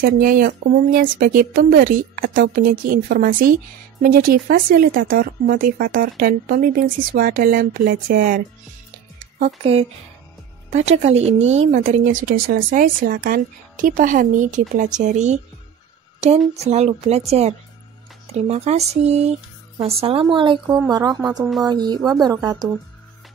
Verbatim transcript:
yang umumnya sebagai pemberi atau penyaji informasi menjadi fasilitator, motivator, dan pembimbing siswa dalam belajar. Oke, pada kali ini materinya sudah selesai, silakan dipahami, dipelajari, dan selalu belajar. Terima kasih. Wassalamualaikum warahmatullahi wabarakatuh.